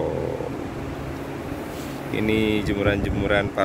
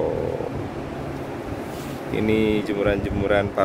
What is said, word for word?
Ini jemuran-jemuran